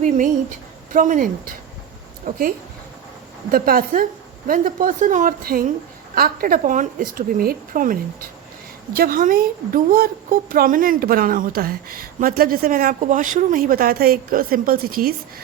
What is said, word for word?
be made prominent. Okay, the passive, when the person or thing acted upon is to be made prominent. जब हमें doer को prominent बनाना होता है, मतलब जैसे मैंने आपको बहुत शुरू में ही बताया था एक सिंपल सी चीज़,